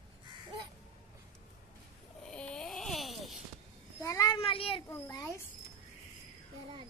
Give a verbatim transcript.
எல்லாரும் மலியே இருக்கும் गाइस.